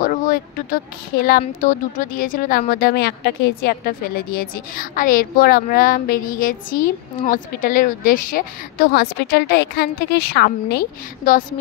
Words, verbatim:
করবো, একটু তো খেলাম। তো দুটো দিয়েছিল, তার মধ্যে আমি একটা খেয়েছি, একটা ফেলে দিয়েছি। আর এরপর আমরা বেরিয়ে গেছি হসপিটালের উদ্দেশ্যে। তো হসপিটালটা এখান থেকে সামনেই, দশ মিনিট